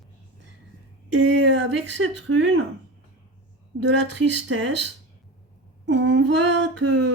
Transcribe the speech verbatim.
Et avec cette rune de la tristesse, on voit que